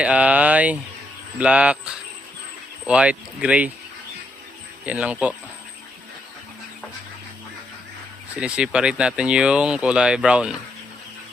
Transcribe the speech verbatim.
ay black, white, gray. Yan lang po. Siniseparate natin yung kulay brown.